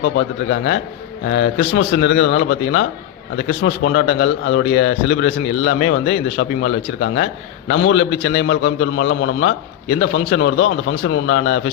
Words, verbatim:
இப்போ பார்த்துட்டு இருக்காங்க. கிறிஸ்மஸ் நெருங்கிறதுனால பார்த்தீங்கன்னா அந்த கிறிஸ்மஸ் கொண்டாட்டங்கள் அதோடைய செலிப்ரேஷன் எல்லாமே வந்து இந்த ஷாப்பிங் மால் வச்சுருக்காங்க. நம்ம ஊரில் எப்படி சென்னை மால், கோயம்புத்தூர் மால்லாம் போனோம்னா எந்த ஃபங்க்ஷன் வருதோ அந்த ஃபங்க்ஷன் உண்டான